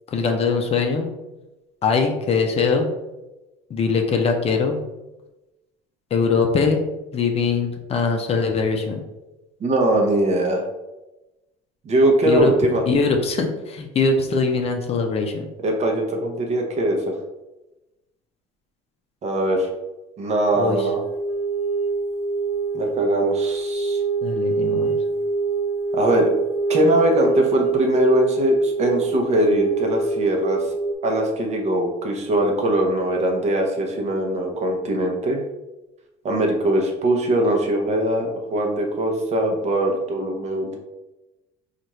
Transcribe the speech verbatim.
Colgando de un sueño. Ay, qué deseo. Dile que la quiero. Europe, living a celebration. No, ni idea. Yo digo que la Europe, última. Europe's, Europe's living a celebration. Epa, yo también diría que esa. A ver. No, no, Uy, no. La cagamos. dale, Dios. A ver, ¿qué navegante fue el primero en, se- en sugerir que las tierras a las que llegó Cristóbal Colón no eran de Asia, sino de un nuevo continente? Américo Vespucio, Alonso Ojeda, Juan de Costa, Bartolomé